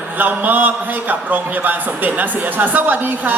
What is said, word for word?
เรามอบให้กับโรงพยาบาลสมเด็จนศรีราชาสวัสดีค่ะ